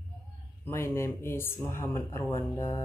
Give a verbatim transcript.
My name is Muhammad Arwanda.